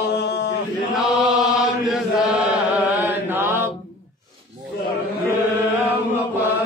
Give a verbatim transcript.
Nam